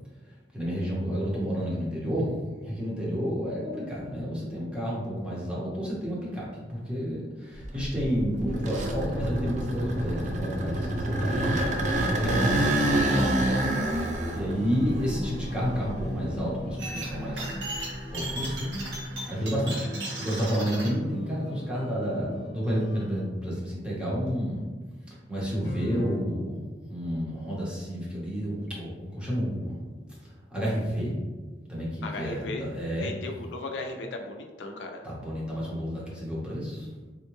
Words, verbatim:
Aqui na minha região, agora eu estou morando aqui no interior, e aqui no interior é complicado, né? Você tem um carro um pouco mais alto ou você tem uma picape, porque a gente tem muito asfalto, mas tem muitas E aí, esse tipo de carro, um carro um pouco mais alto, com mais ajuda bastante. Eu estava falando aqui, cara, os carros da. da do, por exemplo, se pegar um, um S U V ou um Honda Civic ali, ou como chama o H R V também. Que H R V? É, é, tem o novo H R V, tá bonitão, cara. Tá bonitão, mas o novo daqui você vê o preço.